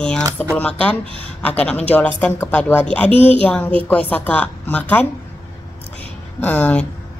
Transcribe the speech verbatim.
Ya, sebelum makan, akak nak menjelaskan kepada adik-adik yang request akak makan. Uh,